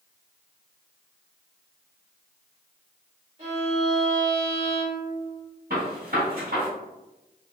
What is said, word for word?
(no speech)